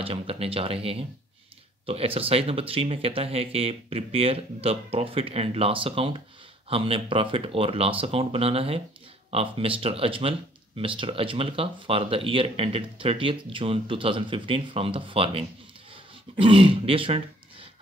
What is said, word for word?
आज हम करने जा रहे हैं। तो एक्सरसाइज नंबर थ्री में कहता है कि prepare the profit and loss account. हमने प्रॉफिट और लॉस अकाउंट बनाना है of mister Ajmal mister Ajmal का for the year ended thirtieth June two thousand fifteen from the following. Dear student,